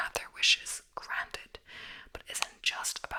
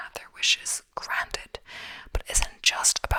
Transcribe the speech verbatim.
had their wishes granted. But it isn't just about